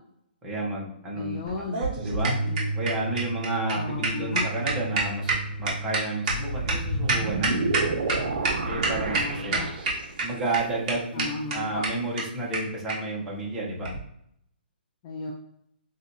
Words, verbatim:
Kaya mag-ano, Ayun. 'di ba? Kaya ano yung mga activity doon sa Canada na mas ma kaya namin subukan, eh, susubukan namin. Eh, para mas masaya. Kumbaga dagdag, ah, memories na din kasama yung pamilya, 'di ba? Ayun.